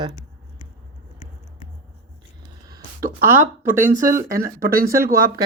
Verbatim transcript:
तो आप potential potential को आप